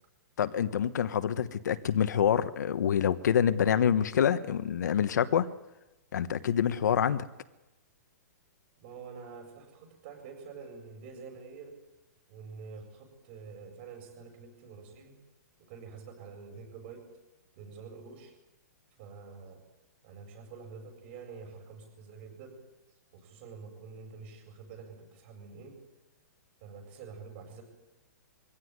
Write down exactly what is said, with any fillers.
طب انت ممكن حضرتك تتأكد من الحوار، آه، ولو كده نبقى نعمل المشكلة، نعمل شكوى. يعني تأكد لي من الحوار عندك. ما هو انا فتحت الخط بتاعك لقيت فعلا ان البيع زي ما هي، وان الخط فعلا استهلك نت ورصيد، وكان بيحاسبك على الميجا بايت بنظام القروش. ف انا مش عارف اقول لحضرتك ايه، يعني حركه مستفزه جدا، وخصوصا لما تكون انت مش واخد بالك انت بتسحب من ايه. فانا بعتذر لحضرتك، بعتذر